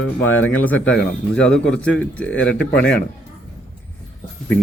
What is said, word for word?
വയറിങ്ങെല്ലാം സെറ്റാക്കണം എന്ന് വെച്ചാൽ അത് കുറച്ച് ഇരട്ടി പണിയാണ്. പിന്നെ